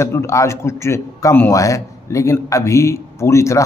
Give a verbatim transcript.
आज कुछ कम हुआ है, लेकिन अभी पूरी तरह